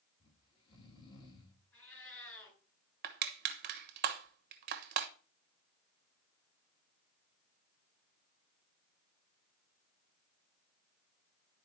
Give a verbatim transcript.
(no speech)